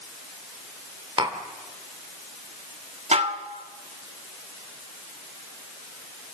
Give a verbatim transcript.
(no speech)